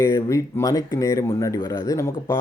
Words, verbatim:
வீட் மனைக்கு நேரம் முன்னாடி வராது. நமக்கு பா